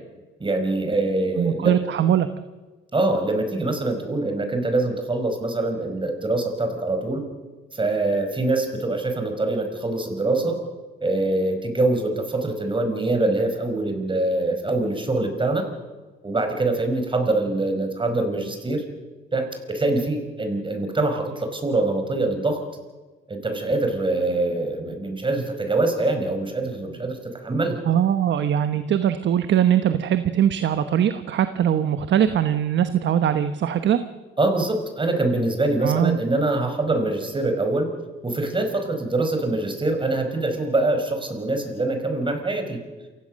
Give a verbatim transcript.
يعني آآ ل وقدرة تحمُّلك. آه، لمّا تيجي مثلًا تقول إنّك أنت لازم تخلّص مثلًا الدراسة بتاعتك على طول، ففي ناس بتبقى شايفة إن الطريقة إنّك تخلّص الدراسة آآ تتجوّز وأنت في فترة اللي هو النيابة اللي هي في أول ال في أول الشغل بتاعنا، وبعد كده فاهمني، تحضّر ال تحضّر الماجستير بتاع، بتلاقي إن في ال المجتمع حاطط لك صورة نمطية للضغط أنت مش قادر م مش قادر تتجاوزها يعني أو مش قادر مش قادر تتحمّلها. آه، يعني تقدر تقول كده إن أنت بتحب تمشي على طريقك حتى لو مختلف عن اللي الناس متعوّدة عليه، صح كده؟ آه بالضبط، أنا كان بالنسبة لي آه. مثلًا إن أنا هاحضّر الماجستير الأول، وفي خلال فترة دراسة الماجستير أنا هابتدي أشوف بقى الشخص المناسب اللي أنا أكمّل معاه حياتي.